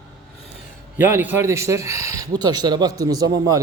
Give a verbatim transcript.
Yani kardeşler, bu taşlara baktığımız zaman maalesef